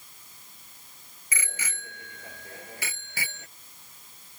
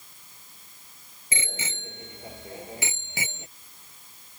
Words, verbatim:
(no speech)